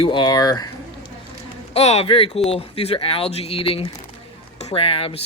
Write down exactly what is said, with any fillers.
You are, oh, very cool. These are algae eating crabs.